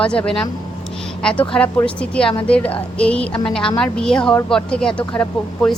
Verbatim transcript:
পাওয়া যাবে না। এত খারাপ পরিস্থিতি আমাদের এই মানে আমার বিয়ে হওয়ার পর থেকে এত খারাপ পরিস্থিতি